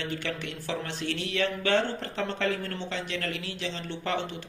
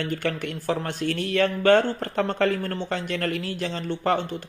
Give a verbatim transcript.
Lanjutkan ke informasi ini, yang baru pertama kali menemukan channel ini, jangan lupa untuk